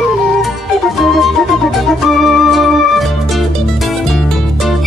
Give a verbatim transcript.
(no speech)